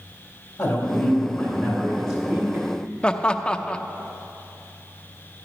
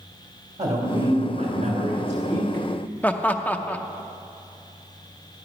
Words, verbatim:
I don't mean I never speak.